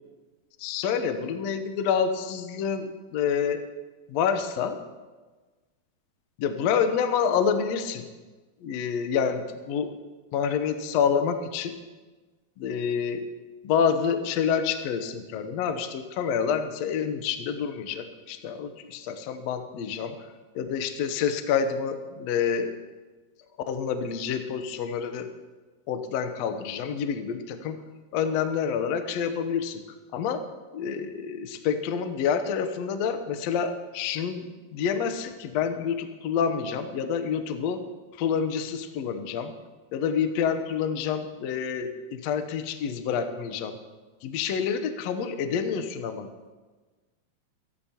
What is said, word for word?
Şöyle, bununla ilgili rahatsızlığın, eee, varsa ya, buna önlem al alabilirsin. Eee, yani, t bu mahremiyeti sağlamak için, eee, bazı şeyler çıkarırsın kendine. Abi, işte, kameralar mesela evin içinde durmayacak. İşte, istersen bantlayacağım ya da, işte, ses kaydımı, eee, alınabileceği pozisyonları ortadan kaldıracağım gibi gibi birtakım önlemler alarak şey yapabilirsin. Ama, eee, spektrumun diğer tarafında da mesela şunu diyemezsin ki ben YouTube kullanmayacağım ya da YouTube'u kullanıcısız kullanacağım ya da V P N kullanacağım, eee, internette hiç iz bırakmayacağım gibi şeyleri de kabul edemiyorsun ama.